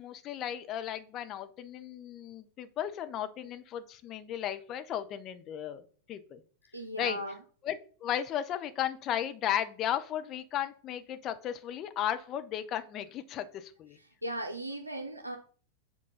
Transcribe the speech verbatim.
mostly like uh, liked by North Indian peoples, or North Indian foods mainly liked by South Indian uh, people, right? Yeah. But vice versa, we can't try that. Their food we can't make it successfully. Our food they can't make it successfully. Yeah, even